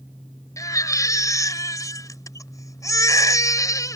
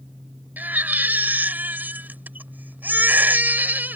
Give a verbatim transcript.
(no speech)